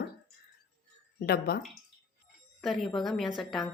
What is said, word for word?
डब्बा. तर हे बघा मी असं टांग